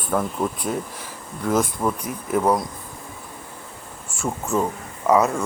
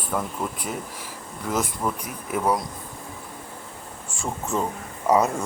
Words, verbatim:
অবস্থান করছে বৃহস্পতি এবং শুক্র আর